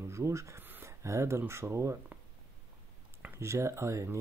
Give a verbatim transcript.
وجوج. هذا المشروع جاء يعني